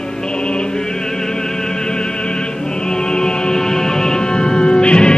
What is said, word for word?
(no speech)